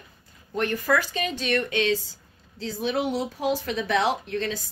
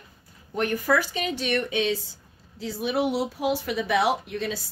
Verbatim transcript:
What you're first gonna do is these little loopholes for the belt, you're gonna